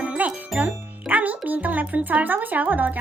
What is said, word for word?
넣었는데 이런 까미 미인떡말 분철 써보시라고 넣어줘요.